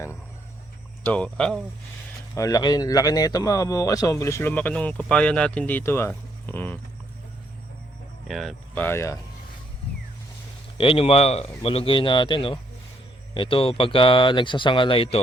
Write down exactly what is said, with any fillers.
Ito, ah, ah, laki, laki na ito mga kabukas. Oh. Bilis lumaki ng papaya natin dito ah. Hmm. Yan, papaya. Yan yung ma malugay natin, oh. Ito, pagka nagsasanga na ito,